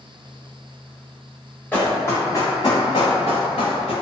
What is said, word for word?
(no speech)